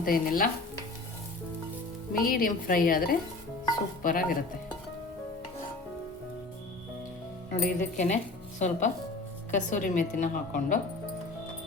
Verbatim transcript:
ಏನಿಲ್ಲ, medium fry ಆದರೆ ಸೂಪರಾಗಿರುತ್ತೆ ನೋಡಿ. ಇದಕ್ಕೇ ಸ್ವಲ್ಪ ಕಸೂರಿ ಮೆಥಿನ ಹಾಕ್ಕೊಂಡು